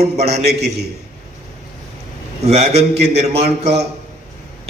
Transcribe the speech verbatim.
बढ़ाने के लिए वैगन के निर्माण का